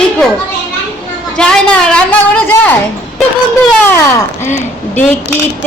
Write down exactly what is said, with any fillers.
যায় না, রান্না করে যায় বন্ধুরা। ডেকিতে